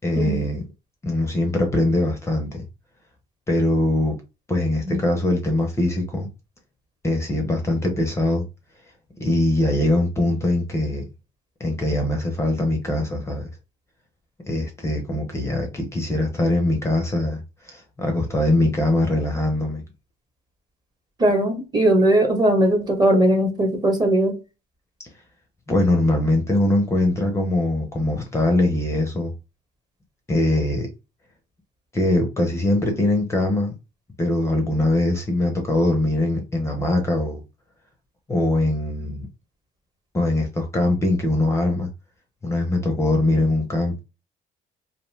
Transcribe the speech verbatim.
eh, uno siempre aprende bastante. Pero pues en este caso el tema físico eh, sí es bastante pesado y ya llega un punto en que, en que ya me hace falta mi casa, ¿sabes? Este, como que ya qui- quisiera estar en mi casa, acostado en mi cama, relajándome. Claro, ¿y dónde, o sea, dónde te toca dormir en este tipo de salidas? Pues normalmente uno encuentra como, como hostales y eso, eh, que casi siempre tienen cama, pero alguna vez sí me ha tocado dormir en, en hamaca o, o en, o en estos camping que uno arma. Una vez me tocó dormir en un campo.